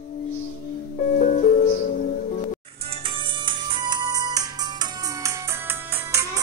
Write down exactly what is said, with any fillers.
(no speech)